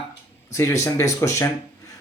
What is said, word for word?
situation based question.